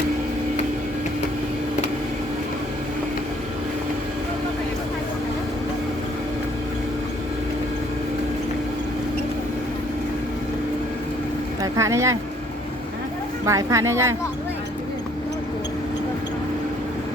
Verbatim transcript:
บ่ายพระเนี่ยยายบ่ายพระเนี่ยยาย